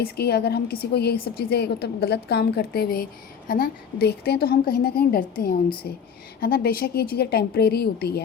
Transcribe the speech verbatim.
इसकी अगर हम किसी को ये सब चीज़ें मतलब गलत काम करते हुए है ना देखते हैं तो हम कहीं ना कहीं डरते हैं उनसे, है ना। बेशक ये चीज़ें टेम्परेरी होती है,